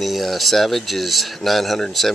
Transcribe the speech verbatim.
The uh, Savage is nine hundred seventy.